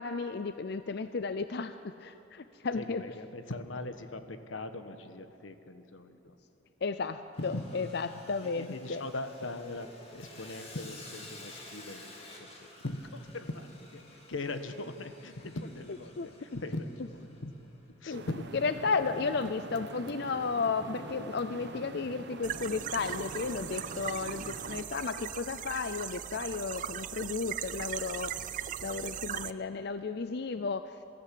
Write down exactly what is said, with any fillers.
ami indipendentemente dall'età. Cioè, Sì, almeno- perché a pensar male si fa peccato, ma ci si azzecca di solito. Esatto, E, e esattamente. diciamo da, da esponente del sesso maschile posso confermare che, che hai ragione, il più delle volte hai ragione. In realtà no, io l'ho vista un pochino perché ho dimenticato di dirti questo dettaglio, che io l'ho detto, l'ho detto, mi ha detto, ah, ma che cosa fai? Io ho detto, ah, io sono un producer, lavoro, lavoro insomma nel- nell'audiovisivo